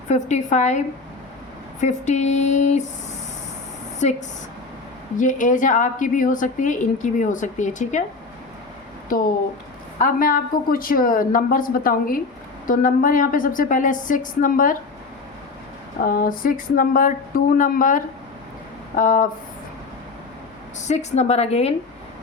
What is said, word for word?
Fifty five, fifty six ये as है, आपकी भी हो सकती है, इनकी भी हो सकती है, ठीक है। तो अब मैं आपको कुछ नंबर्स बताऊंगी। तो नंबर यहाँ पे सबसे पहले six number, six number, to number, six number again,